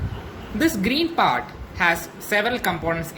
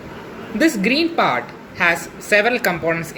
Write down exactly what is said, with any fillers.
This green part has several components